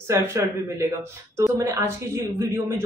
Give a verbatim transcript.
Sweat shirt भी मिलेगा। तो, तो मैंने आज की वीडियो में